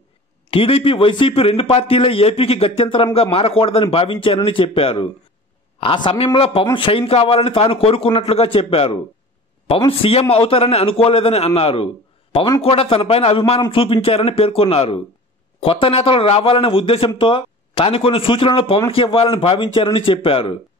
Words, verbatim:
TDP YCP రెండు పార్టీలే ఏపీకి గత్యంతరంగా మారకూడదని భావించానని చెప్పారు. ఆ సమయంలో పవన్ షైన్ కావాలని తాను కోరుకున్నట్లుగా చెప్పారు. పవన్ సీఎం అవుతారని అనుకోలేదని అన్నారు. పవన్ కూడా తనపైన అభిమానం చూపించారని పేర్కొన్నారు. కొత్త నేతలు రావాలనే ఉద్దేశంతో తాను కొన్ని సూచనలు పవన్కి ఇవ్వాలని భావించారని చెప్పారు.